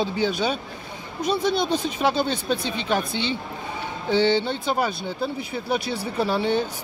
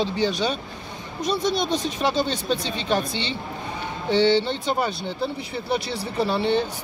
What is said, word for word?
odbierze. Urządzenie o dosyć flagowej specyfikacji. No i co ważne, ten wyświetlacz jest wykonany z